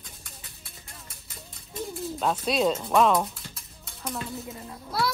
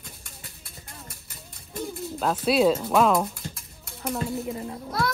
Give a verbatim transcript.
I see it. Wow. Hold on, let me get another one.